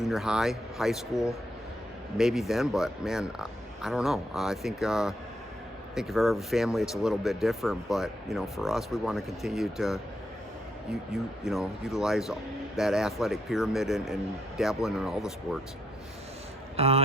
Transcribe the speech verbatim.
junior high, high school, maybe then, but man, I, I don't know. Uh, I think uh, I think for every family it's a little bit different, but you know, for us, we want to continue to you you you know utilize that athletic pyramid and, and dabble in all the sports. Uh,